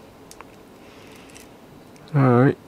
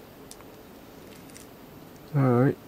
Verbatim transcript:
Alright.